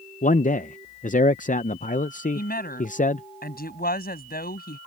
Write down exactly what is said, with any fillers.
One day, as Eric sat in the pilot's seat, he met her, he said, and it was as though he